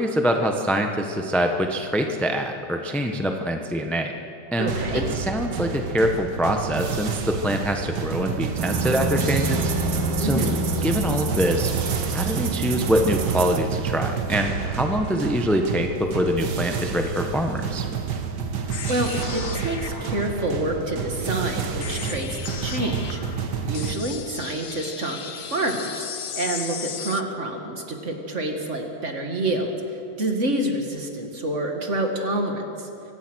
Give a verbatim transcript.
Curious about how scientists decide which traits to add or change in a plant's D N A. And it sounds like a careful process since the plant has to grow and be tested after changes. So, given all of this, how do they choose what new qualities to try? And how long does it usually take before the new plant is ready for farmers? Well, it takes careful work to decide which traits to change. Usually, scientists talk with farmers and look at crop problems to pick traits like better yield, disease resistance, or drought tolerance.